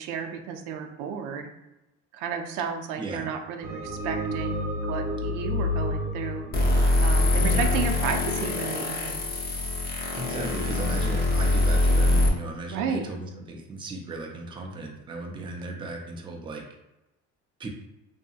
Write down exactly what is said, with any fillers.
share because they were bored, kind of sounds like they're Yeah. not really respecting what y you were going through, um, and respecting your privacy, really. Exactly, 'cause imagine if I did that to them, you know, imagine if they Right. told me something in secret, like, in confidence, and I went behind their back and told, like, peop